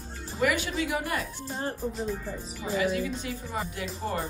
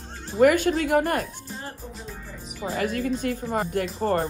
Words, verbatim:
Where should we go next? Not overly priced. As you can see from our decor,